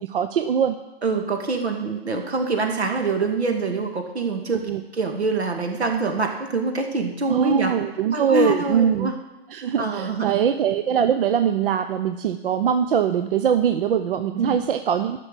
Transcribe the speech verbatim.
Thì khó chịu luôn. Ừ, có khi còn, kiểu, không kịp ăn sáng là điều đương nhiên rồi, nhưng mà có khi còn chưa kịp, kiểu như là, đánh răng rửa mặt các thứ một cách chỉn chu ấy nhỉ? Ồ, đúng Qua loa rồi, thôi, đúng ừm. không? Ờ. Đấy, thế thế là lúc đấy là mình làm là mình chỉ có mong chờ đến cái giờ nghỉ thôi, bởi vì bọn mình hay Ừm. sẽ có những